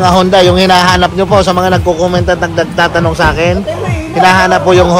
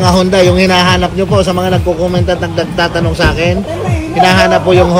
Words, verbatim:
Honda, yung hinahanap nyo po sa mga nagko-comment at nagtatanong sa akin, hinahanap po yung